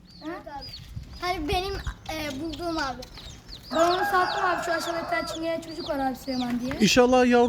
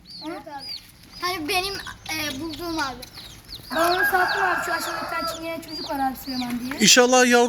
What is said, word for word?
Hani benim e, bulduğum abi. Ben onu sattım abi, şu aşağıda bir tane çingene çocuk var abi, Süleyman diye. İnşallah yavru